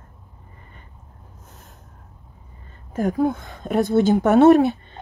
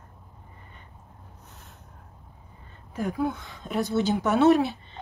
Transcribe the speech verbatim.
Так, ну, разводим по норме.